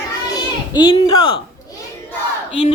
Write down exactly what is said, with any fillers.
Indra.